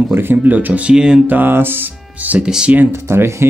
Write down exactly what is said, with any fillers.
por ejemplo ochocientas, setecientas tal vez